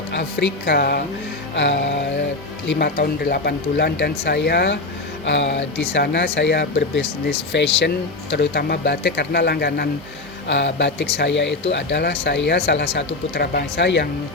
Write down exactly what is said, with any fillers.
Afrika uh, lima tahun delapan bulan, dan saya uh, di sana saya berbisnis fashion, terutama batik, karena langganan uh, batik saya itu adalah saya salah satu putra bangsa yang